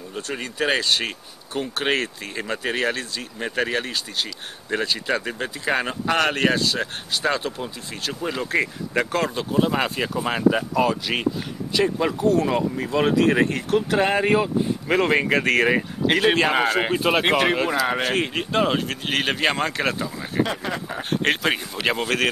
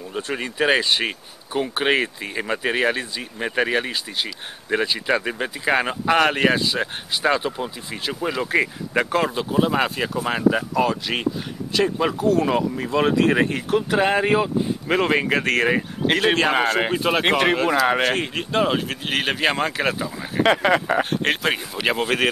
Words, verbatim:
cioè gli interessi concreti e materialistici della città del Vaticano, alias Stato Pontificio, quello che d'accordo con la mafia comanda oggi. Se qualcuno mi vuole dire il contrario, me lo venga a dire, gli leviamo subito la cosa. In tribunale? Sì, gli, no, no, gli, gli leviamo anche la tonaca. E vogliamo vedere